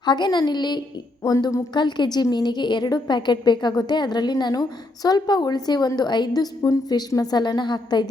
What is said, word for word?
ಹಾಗೆ ನಾನಿಲ್ಲಿ ಒಂದು ಮುಕ್ಕಾಲು ಕೆ ಜಿ ಮೀನಿಗೆ ಎರಡು ಪ್ಯಾಕೆಟ್ ಬೇಕಾಗುತ್ತೆ. ಅದರಲ್ಲಿ ನಾನು ಸ್ವಲ್ಪ ಉಳಿಸಿ ಒಂದು ಐದು ಸ್ಪೂನ್ ಫಿಶ್ ಮಸಾಲಾನ ಹಾಕ್ತಾಯಿದ್ದೀನಿ.